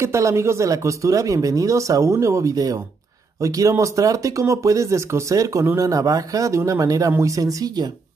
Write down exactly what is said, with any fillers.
¿Qué tal amigos de la costura? Bienvenidos a un nuevo video. Hoy quiero mostrarte cómo puedes descoser con una navaja de una manera muy sencilla.